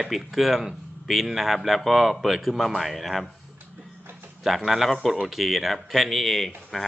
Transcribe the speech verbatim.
ปิดเครื่องปริ้นนะครับแล้วก็เปิดขึ้นมาใหม่นะครับจากนั้นแล้วก็กดโอเคนะครับแค่นี้เองนะครับ